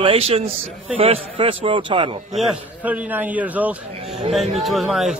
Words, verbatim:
Congratulations, first, first world title. Yeah, thirty-nine years old, and it was my